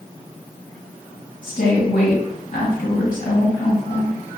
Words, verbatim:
Stay, wait afterwards, I won't come home.